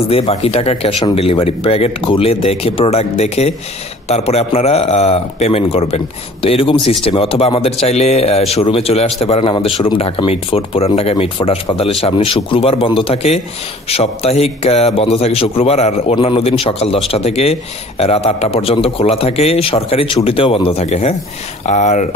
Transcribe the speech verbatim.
দিয়ে বাকি টাকা ক্যাশ অন ডেলিভারি, প্যাকেট খুলে দেখে প্রোডাক্ট দেখে তারপরে আপনারা পেমেন্ট করবেন। তো এরকম সিস্টেমে, অথবা আমাদের চাইলে শোরুমে চলে আসতে পারেন। আমাদের শোরুম ঢাকা মিটফোর্ট, পুরান ঢাকা মিটফোর্ট হাসপাতালের সামনে। শুক্রবার বন্ধ থাকে, সাপ্তাহিক বন্ধ থাকে শুক্রবার, আর অন্যান্য দিন সকাল দশটা থেকে রাত আটটা পর্যন্ত খোলা থাকে, সরকারি ছুটিতেও বন্ধ থাকে। হ্যাঁ, আর